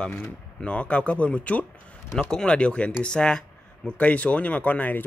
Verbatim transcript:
nó cao cấp hơn một chút. Nó cũng là điều khiển từ xa một cây số, nhưng mà con này thì